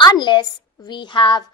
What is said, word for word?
unless we have